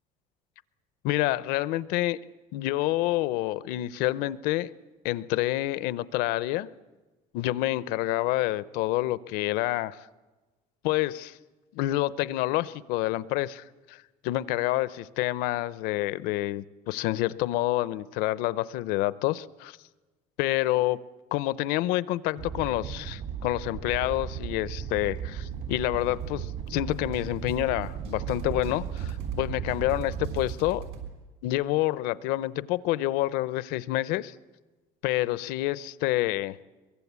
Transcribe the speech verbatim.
Mira, realmente yo inicialmente entré en otra área. Yo me encargaba de todo lo que era, pues, lo tecnológico de la empresa. Yo me encargaba de sistemas, de, de, pues, en cierto modo, administrar las bases de datos. Pero como tenía muy contacto con los, con los empleados y este, y la verdad, pues siento que mi desempeño era bastante bueno, pues me cambiaron a este puesto. Llevo relativamente poco, llevo alrededor de seis meses, pero sí, este.